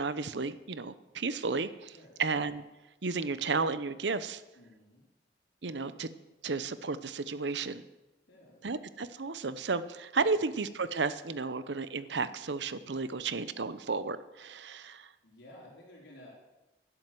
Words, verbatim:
obviously, you know, peacefully and using your talent and your gifts, you know, to to support the situation. That that's awesome. So, how do you think these protests, you know, are gonna impact social political change going forward?